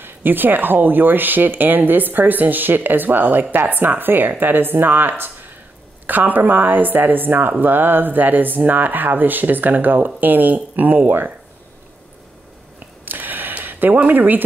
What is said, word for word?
You can't hold your shit and this person's shit as well. Like, that's not fair. That is not compromise. That is not love. That is not how this shit is going to go anymore. They want me to read